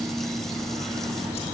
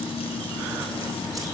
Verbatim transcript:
(no speech)